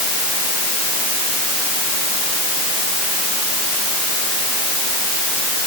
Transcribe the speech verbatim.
(no speech)